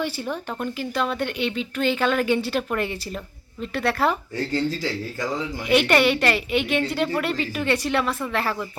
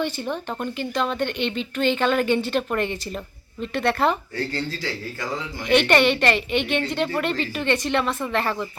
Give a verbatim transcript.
হয়েছিল তখন কিন্তু আমাদের এই বিট্টু এই কালারের গেঞ্জিটা পরে গেছিল। বিট্টু দেখাও, এই গেঞ্জিটাই এই কালারের নয়, এইটাই এইটাই এই গেঞ্জিটা পরে বিট্টু গেছিল আমার সাথে দেখা করতে।